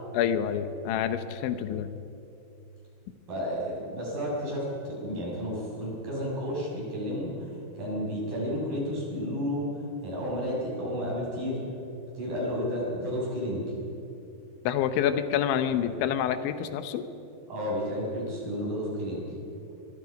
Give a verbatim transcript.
ايوه ايوه عرفت فهمت دلوقتي. ف- بس انا اكتشفت، يعني كانوا في كذا نقاش بيتكلموا، كان بيكلموا كريتوس بيقولوا له، يعني اول ما لقيت اول ما قابل تير، فتير قال له ايه ده جاد اوف كيلينج. ده هو كده بيتكلم عن مين؟ بيتكلم على كريتوس نفسه؟ اه بيكلم كريتوس بيقول له جاد اوف كيلينج.